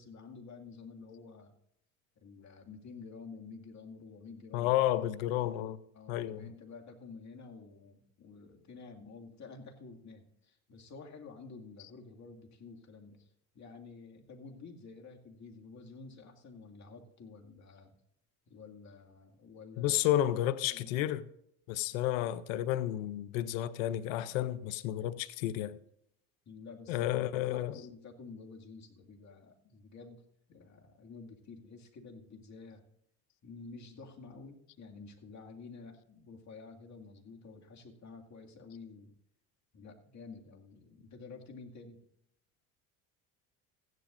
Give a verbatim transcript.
يبقى عنده بقى النظام اللي هو ال ميتين جرام و100 جرام و400 جرام. اه بالجرام، اه اه ايوه. انت بقى تاكل من هنا و... وتنام، هو فعلا تاكل وتنام. بس هو حلو عنده البرجر باربيكيو والكلام ده يعني. طب والبيتزا ايه رايك في البيتزا؟ بابا جونز احسن ولا هوت ولا ولا ولا بص هو انا مجربتش ولا كتير، بس انا تقريبا بيتزا هات يعني احسن، بس مجربتش كتير يعني. لا بس لو ينفع آه. تاكل تاكل من بابا جونز ده بيبقى بجد آه، اجمل بكتير. تحس كده البيتزا مش ضخمه قوي يعني، مش كلها عجينه رفيعه كده ومظبوطه، والحشو بتاعها كويس قوي. لا جامد قوي. انت جربت مين تاني؟